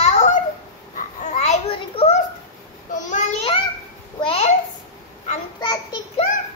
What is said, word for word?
और Ivory Coast, Somalia, Wales, Antarctica.